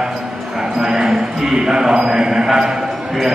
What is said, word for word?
มาอย่างที่รับรองหนึ่งนะครับเพื่อ